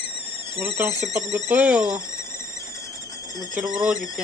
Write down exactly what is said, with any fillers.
Уже там все подготовила. Бутербродики.